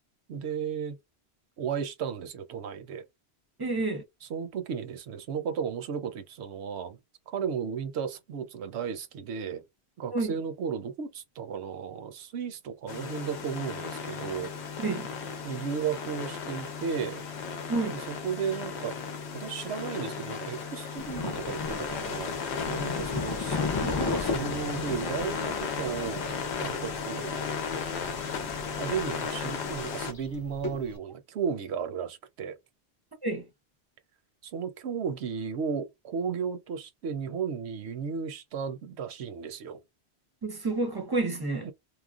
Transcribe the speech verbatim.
で、お会いしたんですよ、都内で。ええ、その時にですね、その方が面白いこと言ってたのは、彼もウィンタースポーツが大好きで、学はい、生の頃どこっつったかな、スイスとかあの辺だと思うんですけど、はい、留学をしていて、はい、で、そこでなんか、私知らないんですけど、エクストリームとか言ってたかな。そのスキー、スノーボード、ああいうのを、なんかこう、派手に走り、なんか滑り回るような競技があるらしくて、はい、その競技を工業として日本に輸入したらしいんですよ。すごいかっこいいですね。